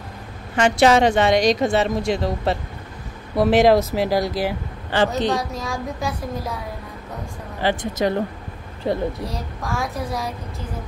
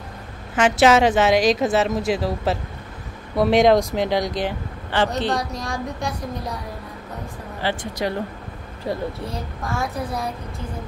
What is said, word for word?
हाँ चार हजार है, एक हजार मुझे दो ऊपर, वो मेरा उसमें डल गया। आपकी बात नहीं, आप भी पैसे मिला रहे ना, कोई सवाल। अच्छा चलो चलो जी, ये पाँच हजार की चीजें